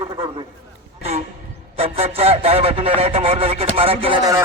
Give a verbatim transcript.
पंचांच्या डाव्या बाजूला right more wicket मारा केला.